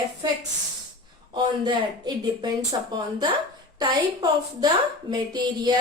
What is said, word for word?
effects on that. It depends upon the type of the material